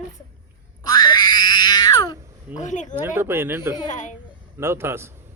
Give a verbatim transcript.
नेंटर पाहिजे नेंटर नऊ तास